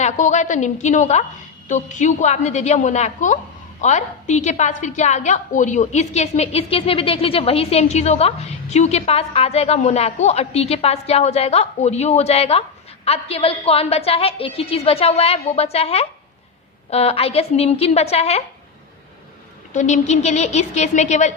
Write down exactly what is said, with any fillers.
Monaco होगा तो निमकिन होगा, तो क्यू को आपने दे दिया मोनाको, और टी के पास फिर क्या आ गया, ओरियो। इस केस में इस केस में भी देख लीजिए वही सेम चीज़ होगा, क्यू के पास आ जाएगा मोनाको और टी के पास क्या हो जाएगा, ओरियो हो जाएगा। अब केवल कौन बचा है, एक ही चीज़ बचा हुआ है, वो बचा है आई गेस निमकिन बचा है। तो निमकिन के लिए इस केस में केवल